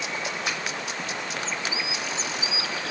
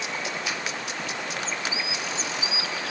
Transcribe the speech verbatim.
(no speech)